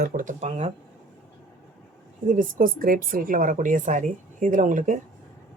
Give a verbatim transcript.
கொடுத்துருப்பாங்க. இது viscose grape சில்கில் வரக்கூடிய சாரீ. இதில் உங்களுக்கு